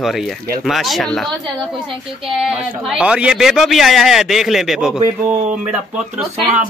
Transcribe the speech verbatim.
हो रही है माशाल्लाह। बहुत ज्यादा खुश हैं क्योंकि भाई और ये बेबो भी आया है, देख लें बेबो को। बेबो मेरा पुत्र सोना